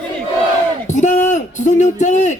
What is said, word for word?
부당한 구속영장을